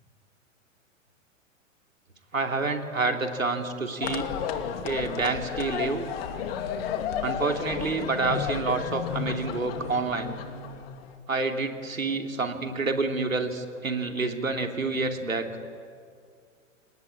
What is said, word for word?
I haven't had the chance to see a Banksy live, unfortunately, but I have seen lots of amazing work online. I did see some incredible murals in Lisbon a few years back.